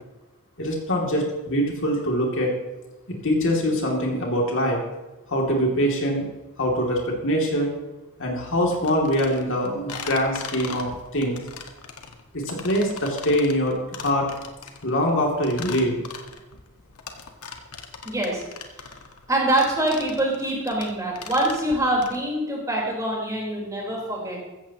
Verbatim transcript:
It is not just beautiful to look at, it teaches you something about life, how to be patient, how to respect nature, and how small we are in the grand scheme of things. It's a place that stays in your heart long after you leave. Yes, and that's why people keep coming back. Once you have been to Patagonia, you never forget.